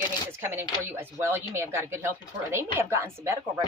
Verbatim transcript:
Goodness is coming in for you as well. You may have got a good health report, or they may have gotten some medical records